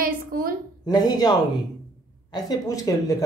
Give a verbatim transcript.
school नहीं जाऊंगी, ऐसे पूछ के